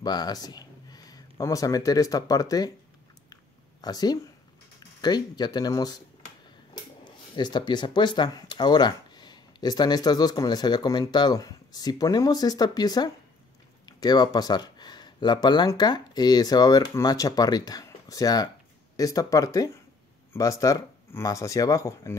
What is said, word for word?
va así. Vamos a meter esta parte así. Ok, ya tenemos esta pieza puesta. Ahora, están estas dos como les había comentado. Si ponemos esta pieza, ¿qué va a pasar? La palanca eh, se va a ver más chaparrita. O sea, esta parte va a estar más hacia abajo, en